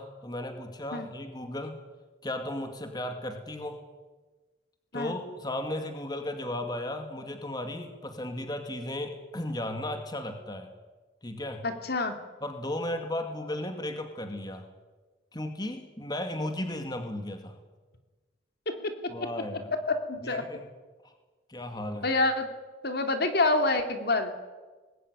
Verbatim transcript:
तो मैंने पूछा, हम्म। हे गूगल, क्या तुम मुझसे प्यार करती हो? तो हम्म। सामने से गूगल का जवाब आया, मुझे तुम्हारी पसंदीदा चीजें जानना अच्छा लगता है। ठीक है। अच्छा। और दो मिनट बाद गूगल ने ब्रेकअप कर लिया, क्योंकि मैं इमोजी भेजना भूल गया था। वाह यार। अच्छा। देख, क्या हाल है। और यार, तुम्हें पता है क्या हुआ है एक बार?